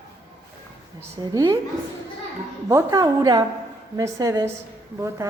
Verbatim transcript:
Meserik, bota ura, mesedez, bota.